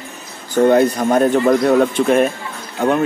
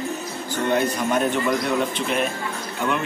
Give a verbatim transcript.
So guys हमारे जो bulb है वो लग चुके हैं। अब हम